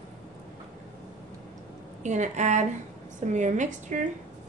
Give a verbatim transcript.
You're going to add some of your mixture